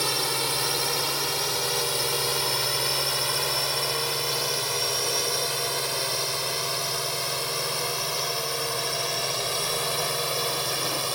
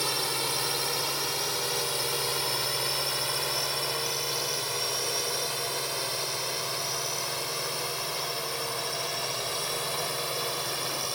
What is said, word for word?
(no speech)